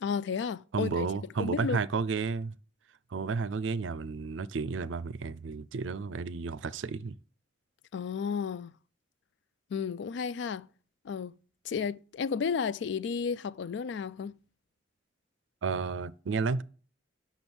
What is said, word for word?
Ờ, thế à? hôm Ôi bữa thế chị còn hôm không bữa biết bác hai luôn. có ghé hôm bữa bác hai có ghé nhà mình nói chuyện với lại ba mẹ thì chị đó có vẻ đi dọn taxi. Ồ, ừ, cũng hay ha. Ờ, chị em có biết là chị đi học ở nước nào không? Ờ, nghe lắm.